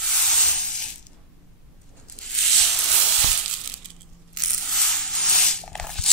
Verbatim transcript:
(no speech)